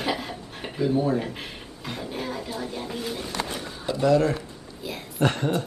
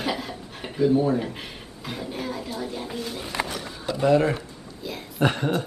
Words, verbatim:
Good morning. I know, I told you I needed it. Better? Yes.